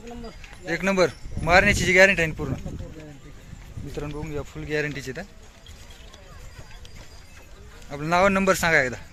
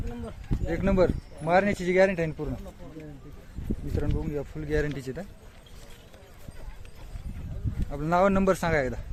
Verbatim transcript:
एक नंबर मारण्याची गॅरंटी आहे पूर्ण मित्रांनो, बघून घ्या फुल गॅरंटीची. तर आपलं नाव नंबर सांगा एकदा.